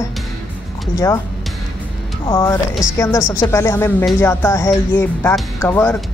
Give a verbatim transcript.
खुल जा। और इसके अंदर सबसे पहले हमें मिल जाता है ये बैक कवर